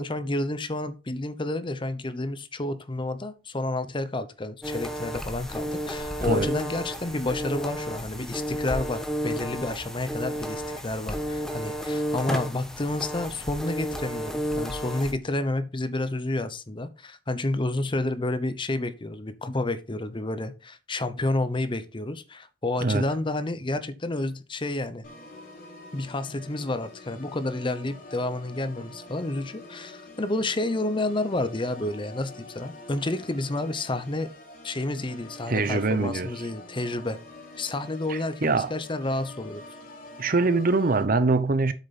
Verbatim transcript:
Şu an girdiğim şu an bildiğim kadarıyla şu an girdiğimiz çoğu turnuvada son on altıya kaldık. Yani çeyrek finale falan kaldık. O evet. açıdan gerçekten bir başarı var şu an. Hani bir istikrar var. Belirli bir aşamaya kadar bir istikrar var. Hani ama baktığımızda sonunu getiremiyoruz. Yani sonunu getirememek bizi biraz üzüyor aslında. Hani çünkü uzun süredir böyle bir şey bekliyoruz. Bir kupa bekliyoruz. Bir böyle şampiyon olmayı bekliyoruz. O açıdan evet. da hani gerçekten öz şey yani bir hasretimiz var artık. Hani bu kadar ilerleyip devamının gelmemesi falan üzücü. Hani bunu şey yorumlayanlar vardı ya böyle ya. Nasıl diyeyim sana? Öncelikle bizim abi sahne şeyimiz iyi değil. Sahne tecrübe performansımız iyi değil. Tecrübe. Sahnede oynarken ya, biz gerçekten rahatsız oluyoruz. Şöyle bir durum var. Ben de o konuya